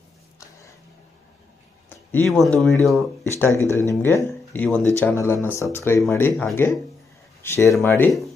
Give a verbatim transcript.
ಈ ಒಂದು ವಿಡಿಯೋ ಇಷ್ಟ ಆಗಿದ್ರೆ ನಿಮಗೆ ಈ ಒಂದು ಚಾನಲನ್ನು ಸಬ್ಸ್ಕ್ರೈಬ್ ಮಾಡಿ, ಹಾಗೆ ಶೇರ್ ಮಾಡಿ.